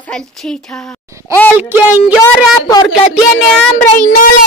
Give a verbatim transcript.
salchicha. El quien llora porque tiene hambre y no le